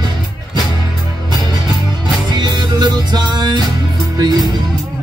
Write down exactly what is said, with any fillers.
If you had a little time for me.